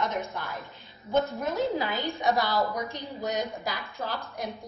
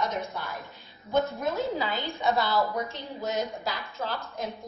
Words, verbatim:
other side. What's really nice about working with backdrops and